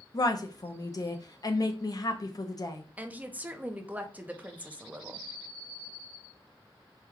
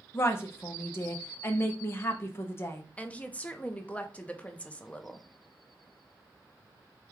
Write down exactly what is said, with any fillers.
Write it for me, dear, and make me happy for the day. And he had certainly neglected the princess a little.